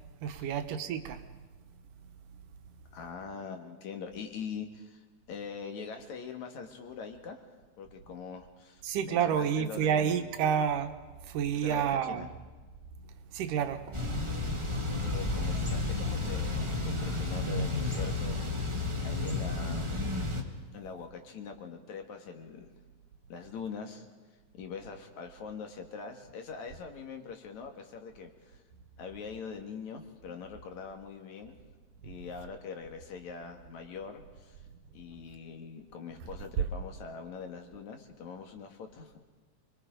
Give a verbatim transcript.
Me fui a Chosica. Ah, entiendo. ¿Y, y eh, llegaste a ir más al sur, a Ica? Porque como Sí, claro, mencionaste y lo fui a de, Ica, fui de la a... China, Sí, claro. pero como mencionaste cómo te, te impresionó lo del desierto, ahí en la, en la Huacachina, cuando trepas el, las dunas y ves al, al fondo hacia atrás, esa, eso a mí me impresionó, a pesar de que había ido de niño, pero no recordaba muy bien. Y ahora que regresé ya mayor y con mi esposa trepamos a una de las dunas y tomamos una foto,